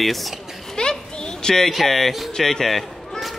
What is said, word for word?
fifty? J K, J K.